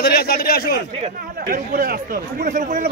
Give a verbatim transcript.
আসুন।